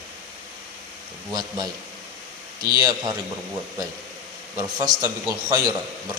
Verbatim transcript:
berbuat baik, tiap hari berbuat baik, berfastabiqul khairat,